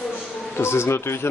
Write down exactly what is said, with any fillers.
Das ist natürlich